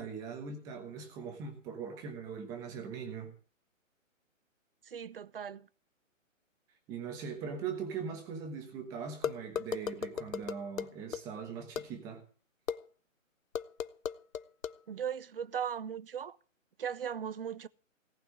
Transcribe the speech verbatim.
la vida adulta, uno es como, "Mm, por favor, que me vuelvan a ser niño". Sí, total. Y no sé, por ejemplo, ¿tú qué más cosas disfrutabas como de, de, de cuando estabas más chiquita? Yo disfrutaba mucho, que hacíamos mucho.